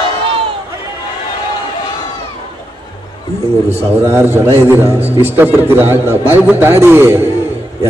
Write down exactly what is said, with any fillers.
ಸಾವಿರಾರು ಜನ ಇದ್ದೀರಾ, ಇಷ್ಟಪಡ್ತೀರಾ ಹಾಡನ್ನ. ಬಾಯ್ ಬಿಟ್ಟು ಹಾಡಿ.